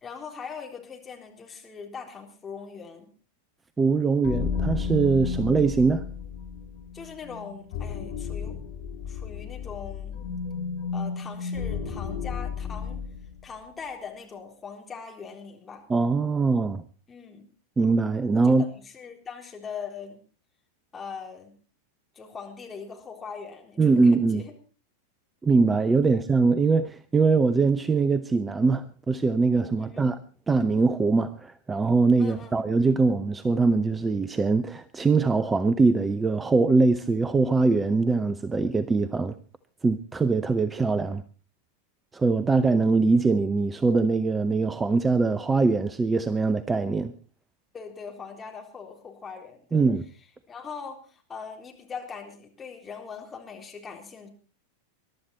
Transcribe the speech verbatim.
然后还有一个推荐的就是大唐芙蓉园，芙蓉园它是什么类型的？就是那种哎，属于属于那种呃唐氏唐家唐唐代的那种皇家园林吧。哦，嗯，明白。然后就等于是当时的呃，就皇帝的一个后花园那种嗯嗯嗯，感觉。明白，有点对，像，因为因为我之前去那个济南嘛，不是有那个什么嗯大大明湖嘛，然后那个导嗯嗯游就跟我们说，他们就是以前清朝皇帝的一个后，类似于后花园这样子的一个地方，是特别特别漂亮，所以我大概能理解你你说的那个那个皇家的花园是一个什么样的概念。对对，皇家的后后花园，对。嗯，然后呃，你比较感对人文和美食感兴趣。